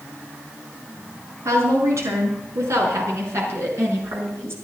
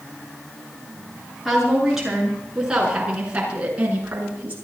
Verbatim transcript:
Oswald returned without having affected any part of his